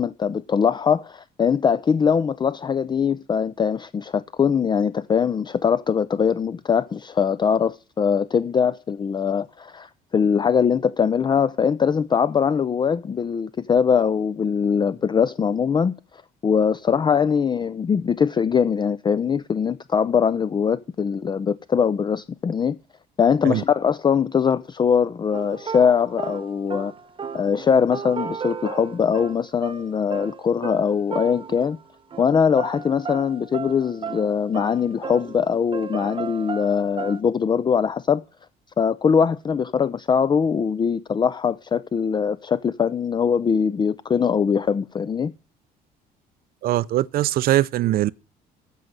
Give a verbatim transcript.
انت بتطلعها، لان انت اكيد لو ما طلعتش حاجه دي فانت مش مش هتكون يعني انت فاهم، مش هتعرف تغ- تغير المود بتاعك، مش هتعرف آه، تبدع في ال- في الحاجه اللي انت بتعملها. فانت لازم تعبر عن اللي جواك بالكتابه او بال- بالرسم عموما. والصراحه يعني بتفرق جامد يعني فاهمني، في ان انت تعبر عن اللي جواك بال- بالكتابه او بالرسم فاهمني. يعني انت مشاعرك اصلا بتظهر في صور آه، الشعر، او آه، شعر مثلا بصيغة الحب، أو مثلا آه، الكره أو أيا كان. وأنا لوحاتي مثلا بتبرز آه، معاني الحب أو معاني ال- آه، البغض برضو على حسب. فكل واحد فينا بيخرج مشاعره وبيطلعها في شكل في شكل فن هو بي- بيتقنه أو بيحبه فاهمني. اه، طب انت يا اسطى شايف ان